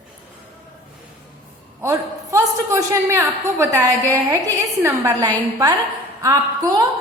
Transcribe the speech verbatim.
और first question में आपको बताया गया है कि इस नंबर लाइन पर आपको